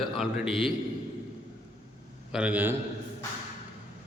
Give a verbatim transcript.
already பாருங்கள்,